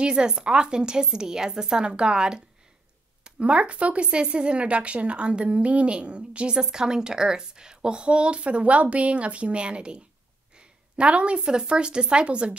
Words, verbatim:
Jesus' authenticity as the Son of God, Mark focuses his introduction on the meaning Jesus coming to earth will hold for the well-being of humanity. Not only for the first disciples of